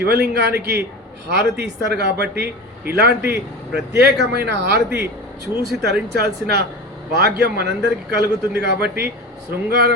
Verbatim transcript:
శివలింగానికి హారతి ఇస్తారు కాబట్టి ఇలాంటి ప్రత్యేకమైన హారతి చూసి తరించాల్సిన భాగ్యం మనందరికీ కలుగుతుంది. కాబట్టి శృంగారం